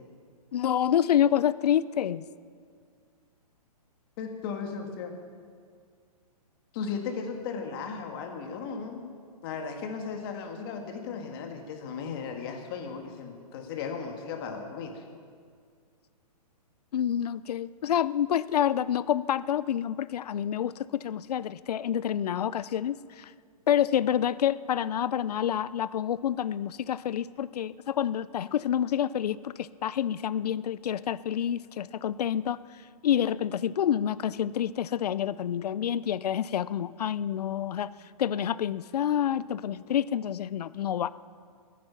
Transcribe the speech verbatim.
No, no sueño cosas tristes. Entonces, o sea, tú sientes que eso te relaja o algo. Yo no. La verdad es que no sé, o sea, la música triste me genera tristeza, no me generaría sueño, porque se- entonces sería como música para dormir. Mm, ok. O sea, pues la verdad no comparto la opinión porque a mí me gusta escuchar música triste en determinadas ocasiones, pero sí es verdad que para nada, para nada la, la pongo junto a mi música feliz porque, o sea, cuando estás escuchando música feliz es porque estás en ese ambiente de quiero estar feliz, quiero estar contento y de repente así, pum, una canción triste, eso te daña totalmente el ambiente y ya quedas enseguida como, ay no, o sea, te pones a pensar, te pones triste, entonces no, no va.